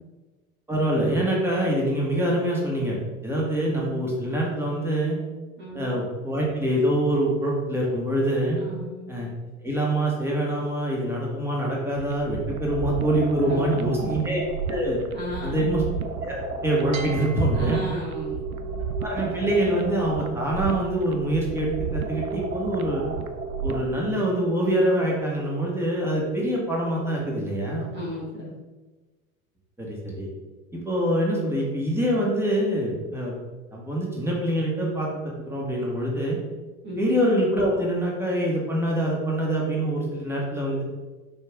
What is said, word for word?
பரவால்ல. ஏன்னாக்கா, இது நீங்க மிக அருமையா சொன்னீங்க. ஏதாவது நம்ம ஒரு சில நேரத்தில வந்து அ ம். வாழ்க்கையில ஏதோ ஒரு குழப்பத்தில இருக்கும்பொழுது, ம். அ செய்யலாமா? செய்ய வேணாமா? இது நடக்குமா? நடக்காதா? வெற்றி பெறுமா? தோல்வி பெறுமான்னு யோசிச்சுக்கிட்டே வந்து ஆ. அந்த என்னமோ வாழ்க்கைய குழப்பிட்டு இருப்போங்க. ஆ. பாருங்க பிள்ளைகள் வந்து அவங்க தானா வந்து ஒரு முயற்சி எடுத்து கத்துக்கிட்டு, இப்போ வந்து ஒரு ஒரு நல்ல வந்து ஓவியராவே ஆயிட்டாங்கன்னும்பொழுது, அது பெரிய பாடமா தான் இருக்குது இல்லையா? ஆமாங்க சார். சரி, சரி. இப்போ என்ன சொல்றது? இப்ப இதே வந்து அ நம்ம வந்து சின்ன பிள்ளைங்கள்ட்ட பார்த்து கத்துக்கிறோம் அப்படின்னும் பொழுது, ம். பெரியவர்கள் கூட வந்து என்னன்னாக்கா, "இது பண்ணாத, அது பண்ணாத" அப்படின்னு ஒரு சில நேரத்தில வந்து